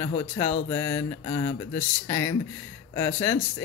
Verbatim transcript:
a hotel then, uh, but this time, uh, since